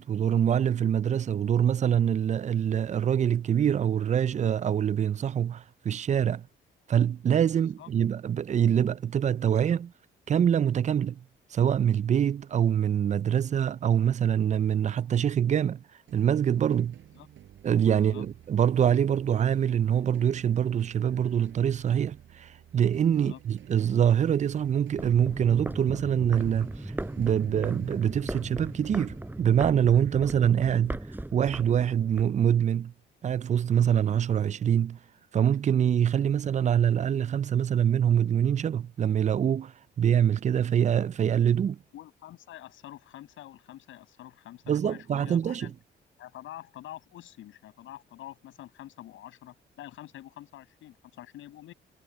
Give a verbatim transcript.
ودور المعلم في المدرسة، ودور مثلا ال- ال- الراجل الكبير او الراج او اللي بينصحه في الشارع. فلازم بالظبط. يبقى ب- اللي بقى تبقى التوعية كاملة متكاملة، سواء من البيت او من مدرسة او مثلا من حتى شيخ الجامع، المسجد برضو. بالظبط. بالظبط. يعني برضو عليه برضو عامل ان هو برضو يرشد برضو الشباب برضو للطريق الصحيح. لان بالظبط. الظاهرة دي صعب، ممكن ممكن يا دكتور مثلا ب- ب- ب- بتفسد شباب كتير. بمعنى لو انت مثلا قاعد واحد واحد م- مدمن، قاعد في وسط مثلا عشرة عشرين، فممكن يخلي مثلا على الأقل خمسة مثلا منهم مدمنين شبه، لما يلاقوه بيعمل كده في فيقلدوه. والخمسة يأثروا في خمسة، والخمسة يأثروا في خمسة، ما بالظبط، يبقاش هو فهتنتشر. العدد هيتضاعف تضاعف أسي، مش هيتضاعف تضاعف مثلا خمسة بقوا عشرة، لا الخمسة هيبقوا خمسة وعشرين، خمسة وعشرين هيبقوا مية.